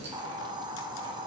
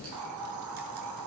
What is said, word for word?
(no speech)